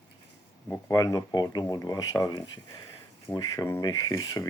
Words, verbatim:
буквально по одному-два саджанці. Тому що ми ще собі